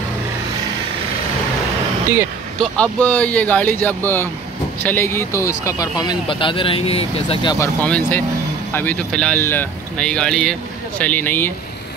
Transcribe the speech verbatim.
ठीक है। तो अब ये गाड़ी जब चलेगी तो इसका परफॉर्मेंस बताते रहेंगे कैसा क्या परफॉर्मेंस है। अभी तो फ़िलहाल नई गाड़ी है, चली नहीं है।